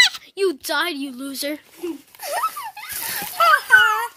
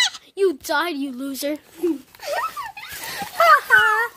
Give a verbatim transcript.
You died, you loser.